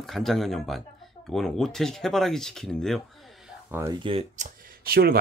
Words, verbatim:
간장 양념 반. 이거는 오태식 해바라기 치킨인데요. 아, 이게 시월